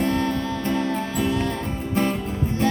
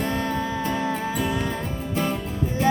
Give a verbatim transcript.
(no speech)